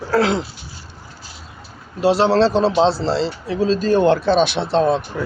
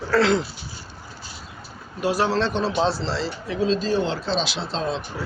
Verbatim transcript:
দরজা ভাঙা কোনো বাস নাই, এগুলো দিয়ে ওয়ার্কার আসা যাওয়া করে।